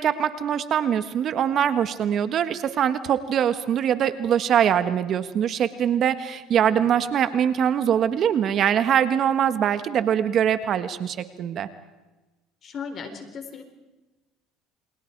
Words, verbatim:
yapmaktan hoşlanmıyorsundur, onlar hoşlanıyordur, işte, sen de topluyorsundur ya da bulaşığa yardım ediyorsundur şeklinde yardımlaşma yapma imkânınız olabilir mi? Yani her gün olmaz belki de böyle bir görev paylaşımı şeklinde. Şöyle, açıkçası